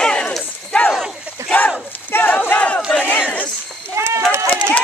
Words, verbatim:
Bananas! Go! Go! Go! Go! Bananas!